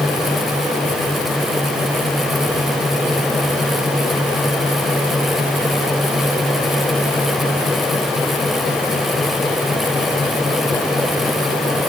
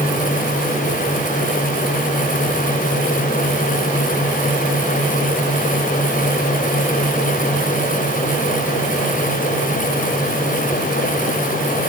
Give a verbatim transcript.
(no speech)